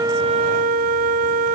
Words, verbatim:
(no speech)